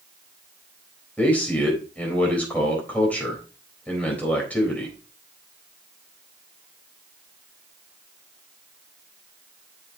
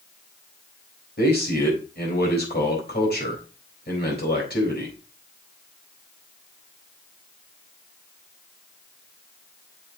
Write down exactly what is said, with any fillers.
They see it in what is called culture and mental activity.